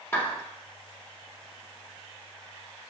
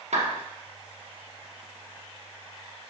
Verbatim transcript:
(no speech)